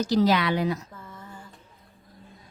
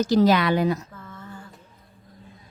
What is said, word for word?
กินยาเลยนะ